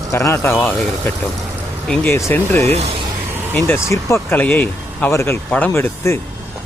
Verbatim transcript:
கர்நாடகாவாக இருக்கட்டும், இங்கே சென்று இந்த சிற்பக்கலையை அவர்கள் படம் எடுத்து